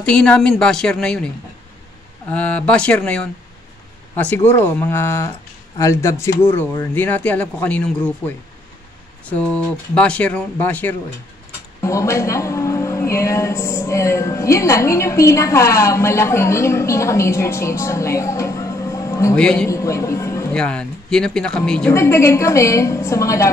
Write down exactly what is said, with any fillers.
Tingin namin basher na yun eh. Uh, basher na yun. Ah, siguro, mga Aldab siguro, or hindi natin alam kung kaninong grupo eh. So, basher, basher eh. Woman na. Yes. And yun lang, yun yung pinaka-malaking, yun yung pinaka-major change ng life ko. Noong oh, twenty twenty-three. Yan. Yun ang pinaka-major. Nagdagdagan kami sa mga